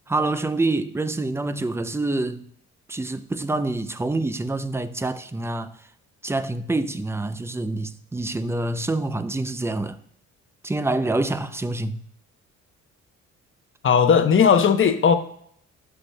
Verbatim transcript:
Hello，兄弟，认识你那么久，可是其实不知道你从以前到现在家庭啊、家庭背景啊，就是你以前的生活环境是这样的。今天来聊一下，行不行？好的，你好兄弟哦，